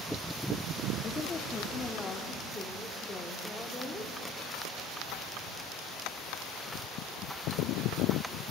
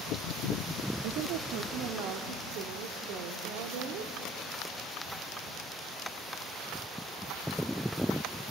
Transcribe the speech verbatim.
Isn't it taking a long to go already?